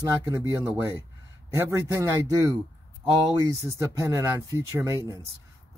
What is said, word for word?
not going to be in the way. Everything I do always is dependent on future maintenance.